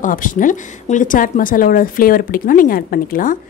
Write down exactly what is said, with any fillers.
Optional. உங்களுக்கு chat மசாலாவோட flavour பிடிக்கும்னா நீங்கள் ஆட் பண்ணிக்கலாம்.